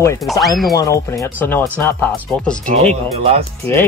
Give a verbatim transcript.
Wait, because I'm the one opening it, so no, it's not possible, because Diego, oh, Diego